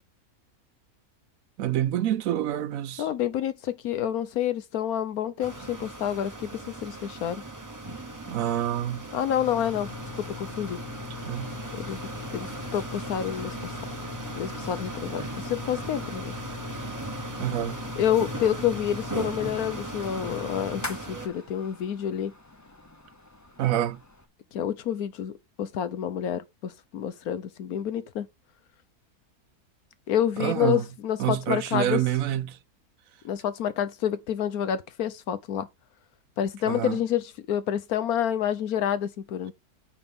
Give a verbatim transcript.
É bem bonito o lugar mesmo. Não, é bem bonito isso aqui. Eu não sei, eles estão há um bom tempo sem postar. Agora eu fiquei pensando se eles fecharam. Ah, Ah, não, não é não. Desculpa, confundi. Eles eles estão postaram no mês passado. Mês passado, retrasado. Isso faz tempo, né? aham. Eu, pelo que eu vi, eles foram melhorando assim, a a infraestrutura. Tem um vídeo ali, Aham. que é o último vídeo postado, uma mulher pos- mostrando, assim, bem bonito, né? Eu vi Aham. nas, nas Umas fotos prateleiras bem marcadas. bonitas. Nas fotos marcadas, tu vê que teve um advogado que fez foto lá. Parece até uma Aham. inteligência artificial. Parece até uma imagem gerada, assim, por